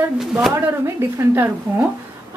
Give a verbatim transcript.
பார்டருமே டிஃப்ரெண்ட்டாக இருக்கும்.